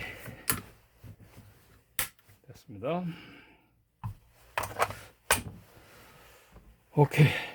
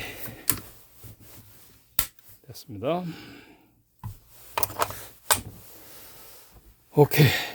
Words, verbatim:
됐습니다. 오케이.